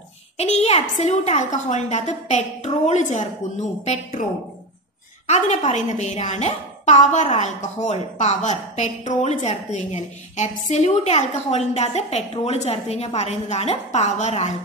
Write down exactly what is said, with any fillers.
ഇനി ഈ അബ്സല്യൂട്ട് ആൽക്കഹോളിന്റെ അകത്ത് പെട്രോൾ ചേർക്കുന്നു, പെട്രോൾ, അതിനെ പറയുന്ന പേരാണ് പവർ ആൽക്കഹോൾ. പവർ, പെട്രോൾ ചേർത്ത് കഴിഞ്ഞാൽ, അബ്സല്യൂട്ട് ആൽക്കഹോളിന്റെ അകത്ത് പെട്രോൾ ചേർത്ത് കഴിഞ്ഞാൽ പറയുന്നതാണ് പവർ ആൽക്കഹോൾ.